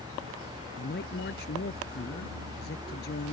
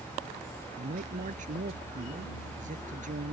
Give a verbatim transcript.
Might march north here, as if to join